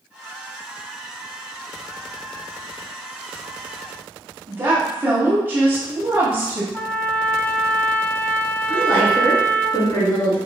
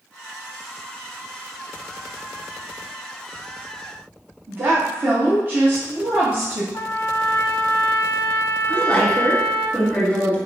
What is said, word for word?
That fellow just loves to. I like her, whimpered little